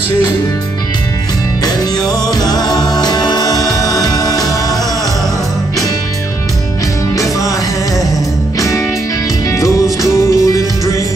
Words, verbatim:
in your life. If I had those